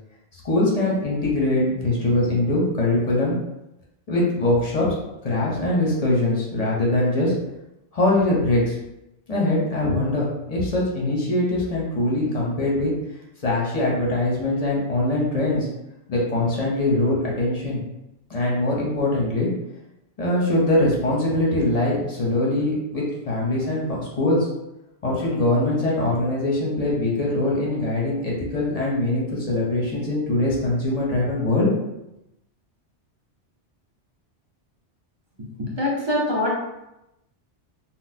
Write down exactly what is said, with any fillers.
Schools can integrate festivals into curriculum with workshops, crafts, and discussions rather than just holiday breaks. Ahead, I wonder if such initiatives can truly compare with flashy advertisements and online trends that constantly roll attention. And more importantly, uh, should the responsibility lie solely with families and po- schools? Or should governments and organizations play a bigger role in guiding ethical and meaningful celebrations in today's consumer driven world? That's a thought